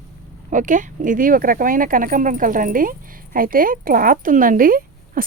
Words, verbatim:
Okay, ఇది ఒక రకమైన కనకాంబరం కలర్ అండి. అయితే క్లాత్ ఉందండి,